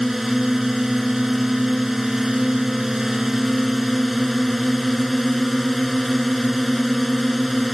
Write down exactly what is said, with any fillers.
(no speech)